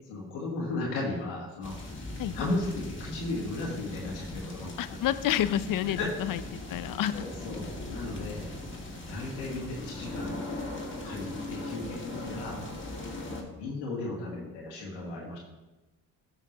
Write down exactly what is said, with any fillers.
その子供の中には、その、はい。ハムスターに唇濡らすみたいな写真とかもあ、なっちゃいますよね、ずっと入ってたら。そう、なので、大体みんないちじかん入って休憩取ったら、みんなおでんを食べるみたいな習慣がありました。